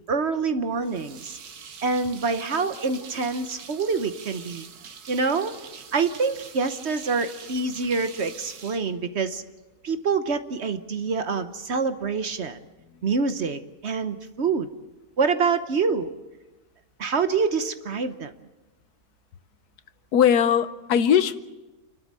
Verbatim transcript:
early mornings and by how intense Holy Week can be. You know, I think fiestas are easier to explain because people get the idea of celebration, music, and food. What about you? How do you describe them? Well, I usually